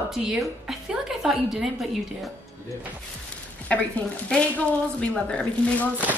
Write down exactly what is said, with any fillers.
Do you? I feel like I thought you didn't, but you do. You do. Everything bagels. We love their everything bagels.